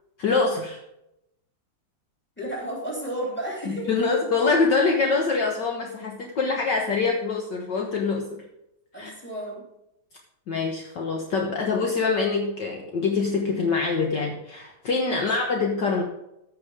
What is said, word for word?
في الاقصر. لا هو في اسوان بقى. في الاقصر والله، كنت اقول لك يا الاقصر يا اسوان، بس حسيت كل حاجه اثريه في الاقصر فقلت الاقصر. اسوان. ماشي خلاص. طب طب بصي، بما انك جيتي في سكه المعابد يعني، فين معبد الكرنك؟